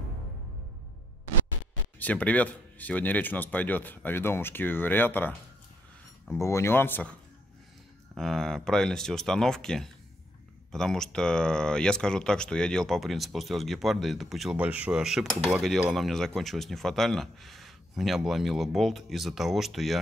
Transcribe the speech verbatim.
Всем привет! Сегодня речь у нас пойдет о ведомушке вариатора, об его нюансах, правильности установки, потому что я скажу так, что я делал по принципу стрелс гепарда и допустил большую ошибку, благо дело она у меня закончилась не фатально. У меня обломила болт из-за того, что я